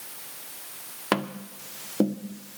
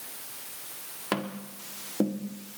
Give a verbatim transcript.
(no speech)